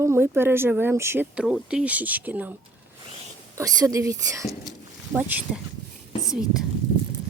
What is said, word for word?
Ми переживемо ще трішечки нам. Ось, дивіться, бачите, світ.